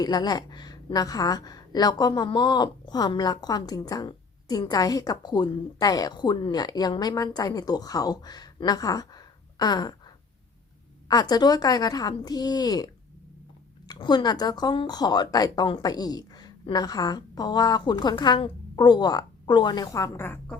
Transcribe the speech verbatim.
แล้วแหละนะคะแล้วก็มามอบความรักความจริงจังจริงใจให้กับคุณแต่คุณเนี่ยยังไม่มั่นใจในตัวเขานะคะอ่าอาจจะด้วยการกระทำที่คุณอาจจะต้องขอไต่ตรองไปอีกนะคะเพราะว่าคุณค่อนข้างกลัวกลัวในความรักก็